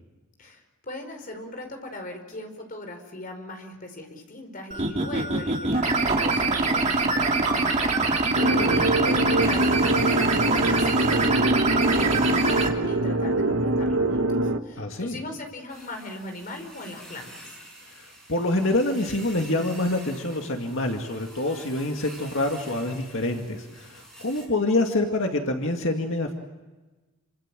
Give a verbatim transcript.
Pueden hacer un reto para ver quién fotografía más especies distintas y luego elegir la mejor versión. Pueden utilizar imágenes similares y tratar de completarlo juntos. ¿Tus Así. hijos se fijan más en los animales o en las plantas? Por lo general a mis hijos les llama más la atención los animales, sobre todo si ven insectos raros o aves diferentes. ¿Cómo podría hacer para que también se animen a